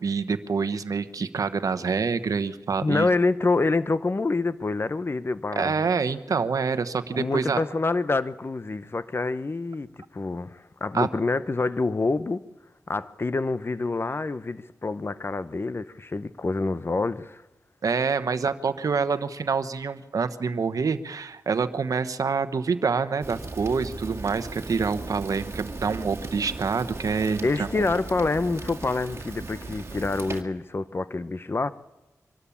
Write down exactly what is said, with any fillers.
e depois meio que caga nas regras e fala. Não, ele entrou, ele entrou como líder, pô. Ele era o líder, Balão. É, então, era. Só que Com depois. Muita a... personalidade, inclusive. Só que aí, tipo, a... o primeiro episódio do roubo, atira num vidro lá e o vidro explode na cara dele, aí fica cheio de coisa nos olhos. É, mas a Tóquio, ela no finalzinho, antes de morrer, ela começa a duvidar, né, das coisas e tudo mais, quer tirar o Palermo, quer dar um golpe de estado, quer... Eles tiraram o Palermo, não foi o Palermo que depois que tiraram ele, ele soltou aquele bicho lá?